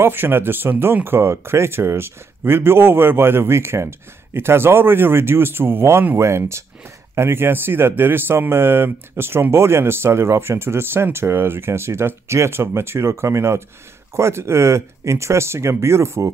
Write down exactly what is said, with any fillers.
eruption at the Sundunga craters will be over by the weekend. It has already reduced to one vent, and you can see that there is some uh, Strombolian style eruption to the center. As you can see, that jet of material coming out, quite uh, interesting and beautiful.